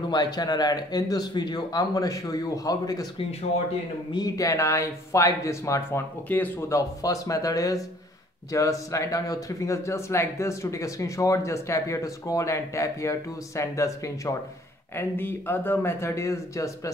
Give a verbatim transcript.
To my channel, and in this video I'm going to show you how to take a screenshot in Mi ten i five G smartphone. Okay, so the first method is just write down your three fingers just like this to take a screenshot. Just tap here to scroll and tap here to send the screenshot. And the other method is just press